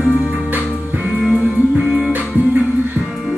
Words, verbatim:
(no speech)